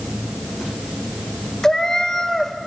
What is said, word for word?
(no speech)